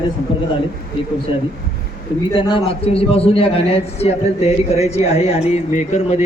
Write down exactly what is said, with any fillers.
संपर्कात आले एक वर्ष आधी. तर मी त्यांना मागच्या वर्षीपासून या गाण्याची आपल्याला तयारी करायची आहे आणि मेकरमध्ये